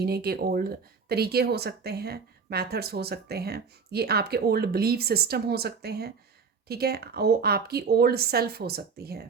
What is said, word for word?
जीने के ओल्ड तरीके हो सकते हैं, मेथड्स हो सकते हैं, ये आपके ओल्ड बिलीफ सिस्टम हो सकते हैं, ठीक है, वो आपकी ओल्ड सेल्फ हो सकती है,